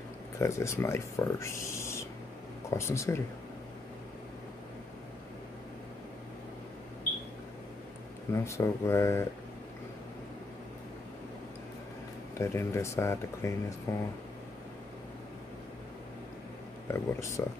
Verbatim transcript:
because it's my first Carson City. And I'm so glad they didn't decide to clean this corn. That would have sucked.